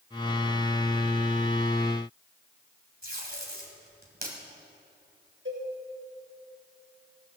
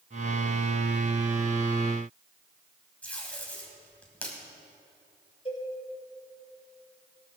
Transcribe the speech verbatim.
(no speech)